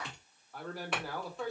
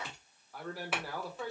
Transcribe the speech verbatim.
I remember now, the first